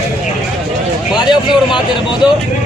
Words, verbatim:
ಭಾರಿ ಒಬ್ಬನವರು ಮಾತಿರಬಹುದು.